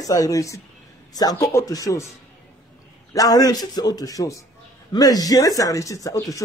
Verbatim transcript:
sa réussite, c'est encore autre chose. La réussite, c'est autre chose. Mais gérer sa réussite, c'est autre chose.